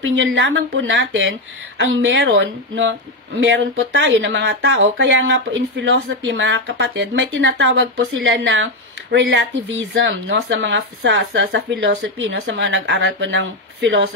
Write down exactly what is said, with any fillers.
Opinion lamang po natin ang meron, no, meron po tayo ng mga tao. Kaya nga po in philosophy, mga kapatid, may tinatawag po sila ng relativism, no, sa mga sa sa, sa philosophy, no, sa mga nag-aral po ng philosophy.